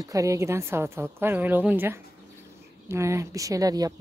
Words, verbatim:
Yukarıya giden salatalıklar, öyle olunca bir şeyler yap